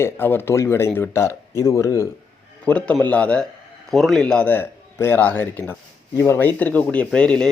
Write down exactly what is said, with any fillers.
அவர் தோல்வியடைந்து விட்டார். இது ஒரு பொருத்தமில்லாத பொருள் இல்லாத பெயராக இருக்கின்றது. இவர் வைத்திருக்கக்கூடிய பெயரிலே